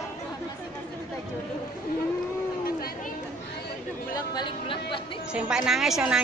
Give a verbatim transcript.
Bolak-balik, bolak-balik. Sing Pak nangis yo nangis.